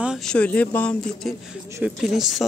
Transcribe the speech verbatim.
Şöyle bambiti, şöyle pirinç